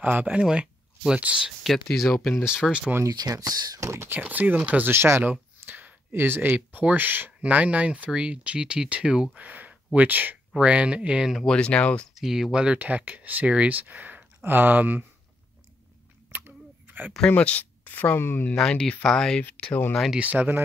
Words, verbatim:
Uh, but anyway, let's get these open. This first one, you can't, well, you can't see them because the shadow, is a Porsche nine ninety-three G T two, which ran in what is now the WeatherTech series. Um, pretty much from ninety-five till ninety-seven,